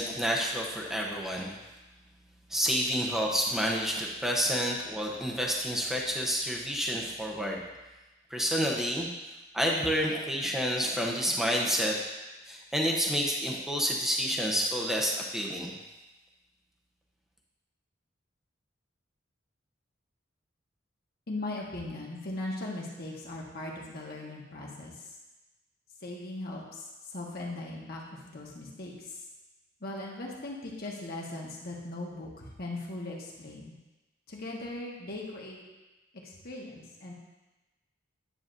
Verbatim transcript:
natural for everyone. Saving helps manage the present while investing stretches your vision forward. Personally, I've learned patience from this mindset and it makes impulsive decisions feel less appealing. In my opinion, financial mistakes are part of the learning process. Saving helps soften the impact of those mistakes, while investing teaches lessons that no book can fully explain. Together, they create experience and